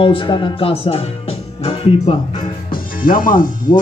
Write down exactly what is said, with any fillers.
Está na casa, na pipa. Yeah, man.